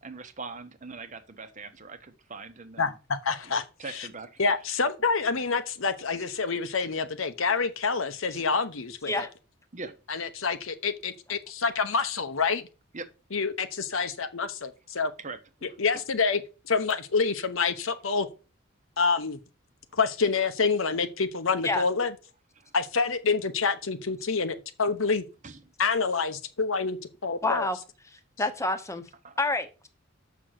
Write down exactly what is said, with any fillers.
and respond, and then I got the best answer I could find and then texted back. Yeah, sometimes, I mean, that's, that's like I said, we were saying the other day, Gary Keller says he argues with yeah. it. Yeah. And it's like, it, it, it's like a muscle, right? Yep. You exercise that muscle. So correct. Y- yesterday, from my, Lee, from my football um, questionnaire thing, when I make people run the yeah. gauntlet, I fed it into ChatGPT and it totally analyzed who I need to call wow. first. That's awesome. All right.